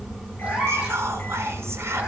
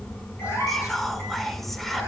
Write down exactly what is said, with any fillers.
It always happens.